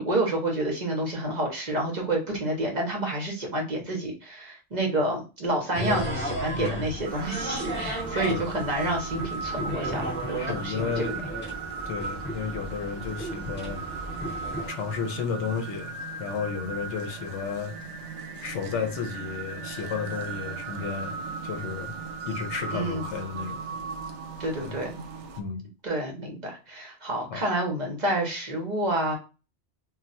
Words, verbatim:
我有时候会觉得新的东西很好吃，然后就会不停的点，但他们还是喜欢点自己那个老三样喜欢点的那些东西，所以就很难让新品存活下来，可能是因为这个原因。对，因为有的人就喜欢尝试新的东西，然后有的人就喜欢守在自己喜欢的东西身边，就是一直吃它不开的那种。对对对，嗯，对，明白。好，看来我们在食物啊。